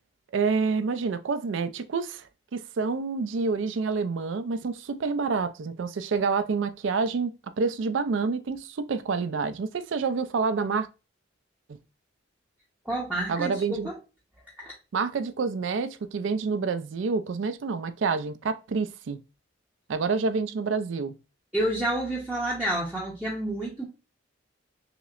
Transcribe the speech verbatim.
Eh, imagina, cosméticos que são de origem alemã, mas são super baratos. Então você chega lá, tem maquiagem a preço de banana e tem super qualidade. Não sei se você já ouviu falar da marca, Qual marca? agora vende Desculpa. marca de cosmético que vende no Brasil, cosmético não, maquiagem, Catrice. Agora já vende no Brasil. Eu já ouvi falar dela. Falam que é muito